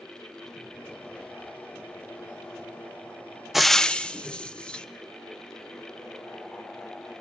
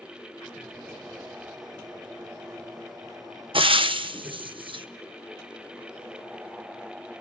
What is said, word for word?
(no speech)